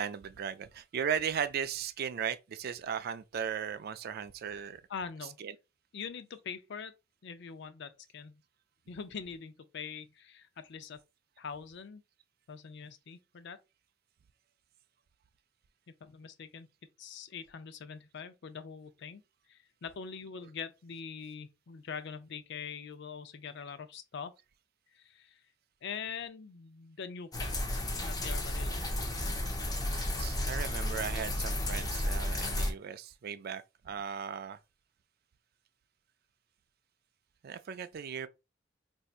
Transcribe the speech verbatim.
Land of the Dragon. You already had this skin, right? This is a Hunter, Monster Hunter Ah, no. skin. You need to pay for it if you want that skin. You'll be needing to pay at least a thousand, thousand U S D for that. If I'm not mistaken, it's eight hundred seventy-five for the whole thing. Not only you will get the Dragon of Decay, you will also get a lot of stuff and the new pet, not the Armadillo. I remember I had some friends uh, in the U S way back. Uh, and I forgot the year